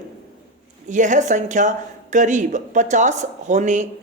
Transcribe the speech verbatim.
यह संख्या करीब पचास होने